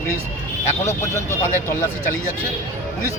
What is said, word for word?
Police এখনও পর্যন্ত তাদের তল্লাশি চালিয়ে যাচ্ছে। পুলিশ